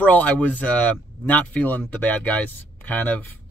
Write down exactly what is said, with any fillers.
overall, I was uh, not feeling the bad guys. Kind of